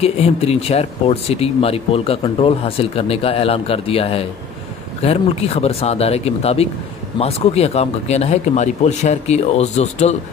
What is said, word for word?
के अहम तरीन शहर पोर्ट सिटी मारिपोल का कंट्रोल हासिल करने का ऐलान कर दिया है। गैर मुल्की खबर सादारे के मुताबिक मॉस्को के हकाम का कहना है कि मारिपोल शहर की ओज़ोस्टल